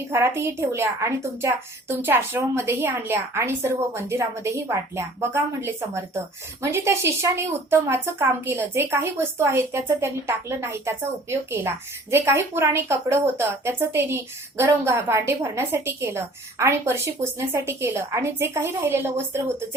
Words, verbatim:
घरातही ठेवल्या आणि तुमच्या तुमच्या आश्रमामध्येही आणल्या आणि सर्व मंदिरामध्येही वाटल्या. बघा म्हणले समर्थ, म्हणजे त्या शिष्याने उत्तमाचं काम केलं. जे काही वस्तू आहेत त्याचं त्यांनी टाकलं नाही, त्याचा उपयोग केला. जे काही पुराणे कपडं होतं त्याचं त्यांनी गरम भांडे भरण्यासाठी केलं आणि परशी पुसण्यासाठी केलं आणि जे काही राहिलेलं वस्त्र होतं